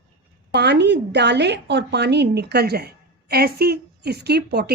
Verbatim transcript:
पानी डाले और पानी निकल जाए, ऐसी इसकी पॉटिंग